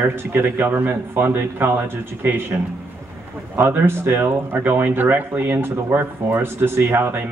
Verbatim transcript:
to get a government-funded college education. Others still are going directly into the workforce to see how they